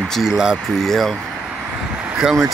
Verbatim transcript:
G La Priel coming